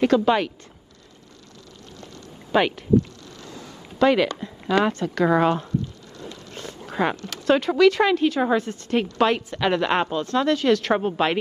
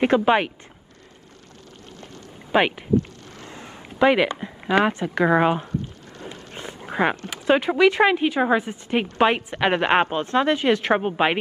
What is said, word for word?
Take a bite. Bite. Bite it. That's a girl. Crap. So tr we try and teach our horses to take bites out of the apple. It's not that she has trouble biting.